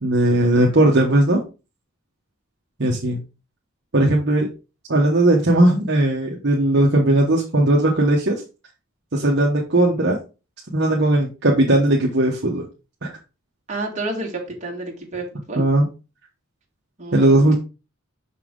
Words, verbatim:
de deporte, pues, ¿no? Y así. Por ejemplo, hablando del tema eh, de los campeonatos contra otros colegios, estás hablando contra, estás hablando con el capitán del equipo de fútbol. Ah, tú eres el capitán del equipo de fútbol. Ah, en los Mm, dos,